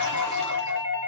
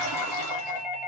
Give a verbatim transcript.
(no speech)